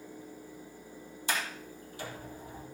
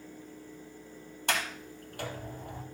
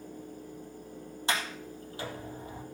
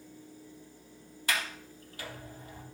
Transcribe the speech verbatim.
(no speech)